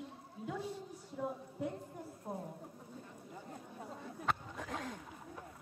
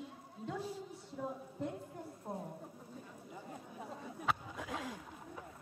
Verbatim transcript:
緑に白先制校。